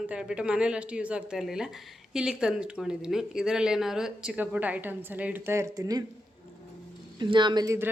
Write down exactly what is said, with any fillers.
ಅಂತ ಹೇಳ್ಬಿಟ್ಟು ಮನೇಲಿ ಅಷ್ಟು ಯೂಸ್ ಆಗ್ತಾ ಇರಲಿಲ್ಲ, ಇಲ್ಲಿಗೆ ತಂದು ಇಟ್ಕೊಂಡಿದ್ದೀನಿ. ಇದರಲ್ಲಿ ಏನಾದ್ರು ಚಿಕ್ಕ ಪುಟ್ಟ ಐಟಮ್ಸ್ ಎಲ್ಲ ಇಡ್ತಾ ಇರ್ತೀನಿ. ಆಮೇಲೆ ಇದ್ರ